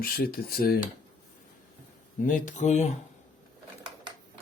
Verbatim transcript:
Шити цією ниткою.